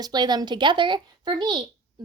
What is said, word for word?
display them together. For me,